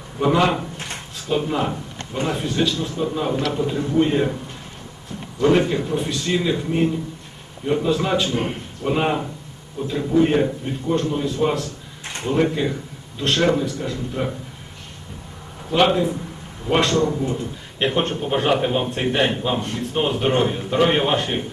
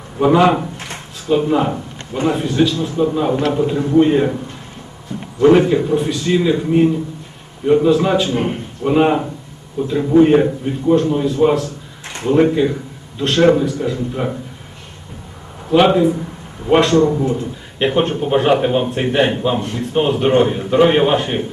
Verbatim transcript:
Вона складна, вона фізично складна, вона потребує великих професійних вмінь і однозначно вона потребує від кожного із вас великих душевних, скажімо так, вкладень в вашу роботу. Я хочу побажати вам в цей день, вам міцного здоров'я, здоров'я ваших